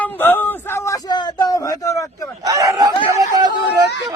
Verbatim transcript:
भाऊ सव्वाशे दम है तो रख के